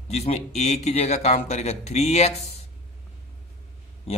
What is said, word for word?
जिसमें a की जगह काम करेगा थ्री एक्स,